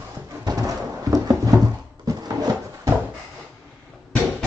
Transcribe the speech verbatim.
(no speech)